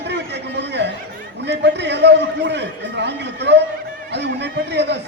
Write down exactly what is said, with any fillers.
கேட்கும் போதுங்க உன்னை பற்றி ஏதாவது கூறு என்ற ஆங்கிலத்திலோ அது உன்னை பற்றி ஏதாவது